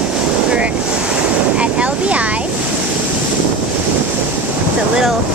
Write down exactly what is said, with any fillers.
We're at L B I. It's a little